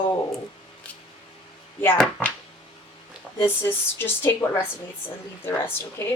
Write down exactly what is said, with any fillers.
Oh, yeah. This is, just take what resonates and leave the rest, okay?